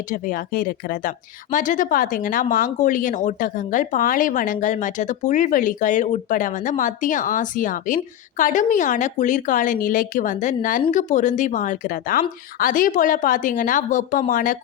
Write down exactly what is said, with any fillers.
ஏற்றவையாக இருக்கிறது. மற்றது பார்த்தீங்கன்னா மாங்கோலியன் ஒட்டகங்கள், பாலைவனங்கள் மற்றது புல்வெளிகள் உட்பட வந்து மத்திய ஆசியாவின் கடுமையான குளிர்கால நிலைக்கு வந்து நன்கு பொருந்தி வாழ்கிறதாம். அதே போல பார்த்தீங்கன்னா வெப்பமான